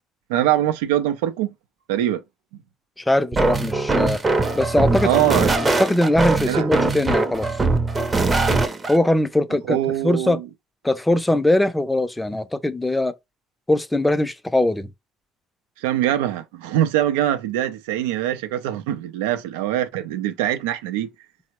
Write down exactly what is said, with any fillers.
هنلعب الماتش الجاي قدام فاركو تقريبا. مش عارف بصراحه، مش بس اعتقد اه اعتقد ان الاهلي مش هيسيب ماتش تاني يعني خلاص. هو كان فر... كانت فرصه كانت فرصه امبارح وخلاص يعني. اعتقد هي فرصه امبارح دي مش هتتعوض يعني. حسام جابها حسام جابها في الدقيقه تسعين يا باشا، قسما بالله في الاواخر دي بتاعتنا احنا دي.